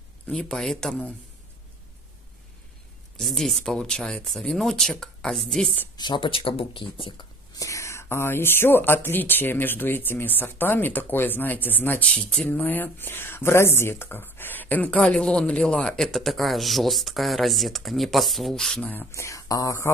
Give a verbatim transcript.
И поэтому здесь получается веночек, а здесь шапочка-букетик. А еще отличие между этими сортами такое, знаете, значительное в розетках. эн ка Лилон Лила — это такая жесткая розетка, непослушная. А